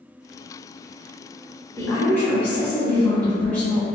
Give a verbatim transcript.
The Irish are excessively fond of personal